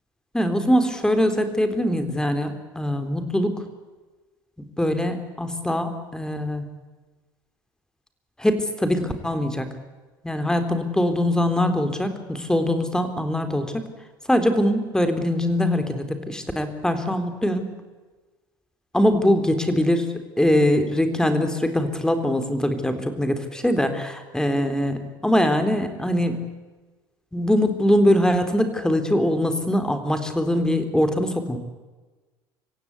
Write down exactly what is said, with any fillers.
Evet, o zaman şöyle özetleyebilir miyiz? Yani e, mutluluk böyle asla hep stabil kalmayacak. Yani hayatta mutlu olduğumuz anlar da olacak, mutsuz olduğumuzda anlar da olacak. Sadece bunun böyle bilincinde hareket edip işte ben şu an mutluyum ama bu geçebilir e, kendine sürekli hatırlatmamasını tabii ki, yani bu çok negatif bir şey de. E, ama yani hani bu mutluluğun böyle hayatında kalıcı olmasını amaçladığım bir ortama sokmam.